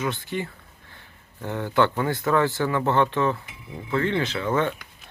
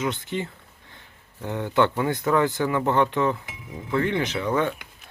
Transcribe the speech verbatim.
жорсткі. Так, вони стараються набагато повільніше, але